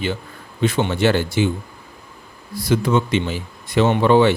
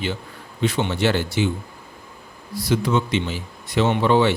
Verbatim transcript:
વિશ્વમાં જ્યારે જીવ શુદ્ધ ભક્તિમય સેવામાં પરોવાય